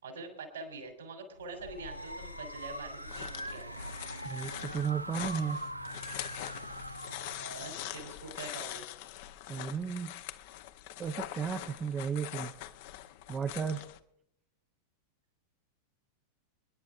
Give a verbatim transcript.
और तुम्हें पता भी है, तुम अगर थोड़ा सा भी ध्यान दो तुम बच जाए, बाद में कुछ नहीं होने वाला। भाई कुछ होता नहीं है। बस शिट तू करेगा। तो ऐसा क्या पसंद है ये कि वाटर